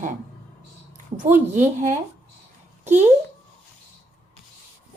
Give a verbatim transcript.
है वो ये है कि